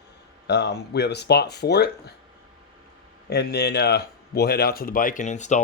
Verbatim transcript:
Um, we have a spot for it, and then uh, we'll head out to the bike and install